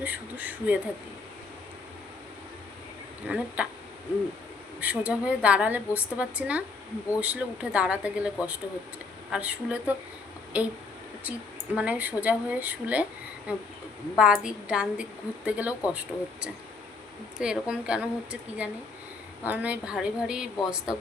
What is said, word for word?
শুধু শুয়ে থাকি, মানে সোজা হয়ে দাঁড়ালে বসতে পারছি না, বসলে উঠে দাঁড়াতে গেলে কষ্ট হচ্ছে। আর শুলে তো এই চিত মানে সোজা হয়ে শুলে বাঁ দিক ডান দিক ঘুরতে গেলেও কষ্ট হচ্ছে। তো এরকম কেন হচ্ছে কি জানি, কারণ ওই ভারী ভারী বস্তা